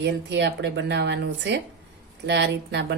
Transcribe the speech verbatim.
તેલથી આપણે બનાવવાનું છે એટલે આ રીતના